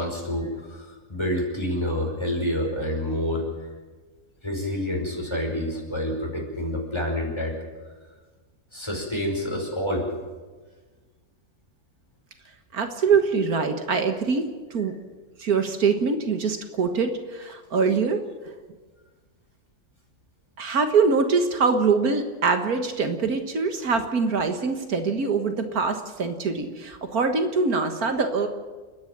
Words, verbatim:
wants to build cleaner, healthier, and more resilient societies while protecting the planet that sustains us all. Absolutely right. I agree to your statement you just quoted earlier. Have you noticed how global average temperatures have been rising steadily over the past century? According to NASA, the Earth